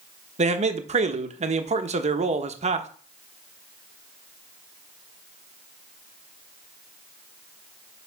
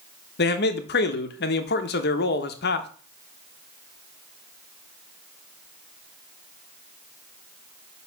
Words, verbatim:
They have made the prelude, and the importance of their role has passed.